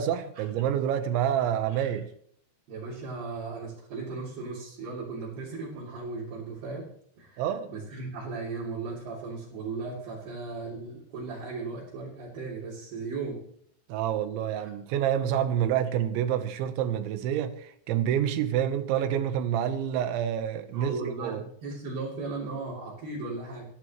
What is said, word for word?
صح، كان زمانه دلوقتي معاه عماير. يا باشا انا استخليتها نص نص، يلا كنا بنصرف ونحوش برضه فاهم. اه. بس كانت احلى ايام والله، ادفع فيها نص والله، ادفع فيها كل حاجه الوقت وارجع تاني بس يوم. اه والله يا عم، فين ايام صاحبي ما الواحد كان بيبقى في الشرطه المدرسيه، كان بيمشي فاهم انت، ولا كانه كان معلق آه اه نسر والله كده. تحس اللي هو فعلا اه عقيد ولا حاجه.